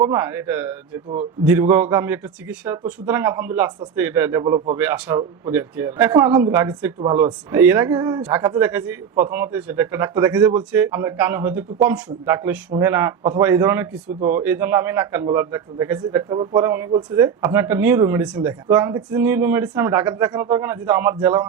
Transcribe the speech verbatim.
না এটা যেহেতু দীর্ঘগামী একটা চিকিৎসা, তো সুতরাং আলহামদুলিল্লাহ আস্তে আস্তে এটা ডেভেলপ হবে আশা করি আর কি। এখন আলহামদুলিল্লাহ আগের চেয়ে একটু ভালো আছে। এর আগে ঢাকাতে দেখাচ্ছি, প্রথমত সেটা একটা ডাক্তার দেখেছে বলছে আপনার কানে হয়তো একটু কম শুনে, ডাকলে শুনে না অথবা এই ধরনের কিছু, তো এই জন্য আমি নাক কান গলার ডাক্তার দেখেছি। দেখাবার পরে উনি বলছে যে আপনার একটা নিউরো মেডিসিন দেখা, তো আমি দেখছি যে নিউরো মেডিসিন আমি ঢাকাতে দেখানো দরকার না, যেটা আমার জেলা